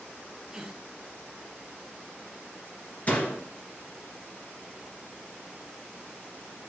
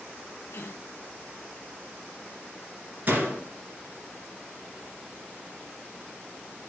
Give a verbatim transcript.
(no speech)